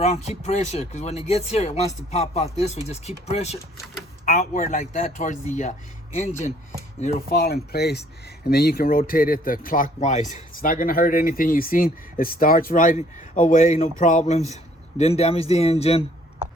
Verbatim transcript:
Around, keep pressure, because when it gets here, it wants to pop out this way. Just keep pressure outward like that towards the uh, engine, and it'll fall in place. And then you can rotate it the clockwise. It's not gonna hurt anything. You've seen it starts right away, no problems. Didn't damage the engine.